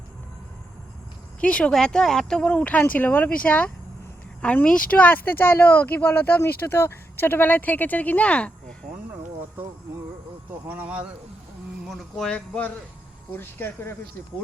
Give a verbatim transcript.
কি শোক, এত এত বড় উঠান ছিল বলো পিসা। আর মিষ্টু আসতে চাইলো, কি বলো তো, মিষ্টু তো ছোটবেলায় থেকেছে কি না, তখন অত তখন আমার মনে কয়েকবার পরিষ্কার করে ফেলছি।